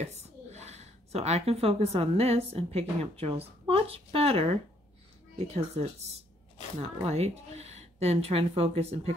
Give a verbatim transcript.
focus. So I can focus on this and picking up drills much better because it's not light than trying to focus and pick